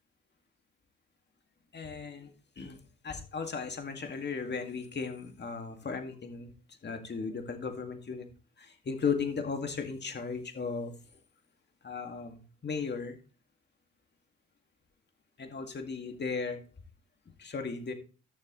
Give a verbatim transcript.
And as also as I mentioned earlier, when we came uh, for a meeting uh, to local government unit, including the officer in charge of uh, mayor and also the their sorry the